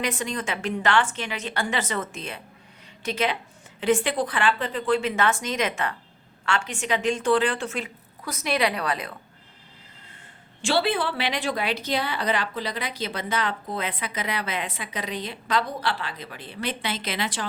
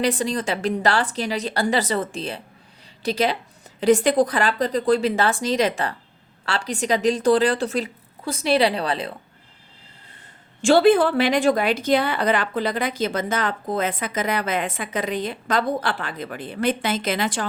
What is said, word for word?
से नहीं होता है, बिंदास की एनर्जी अंदर से होती है, ठीक है। रिश्ते को ख़राब करके कोई बिंदास नहीं रहता। आप किसी का दिल तोड़ रहे हो तो फिर खुश नहीं रहने वाले हो। जो भी हो, मैंने जो गाइड किया है, अगर आपको लग रहा है कि ये बंदा आपको ऐसा कर रहा है, वह ऐसा कर रही है, बाबू आप आगे बढ़िए। मैं इतना ही कहना चाहूँ।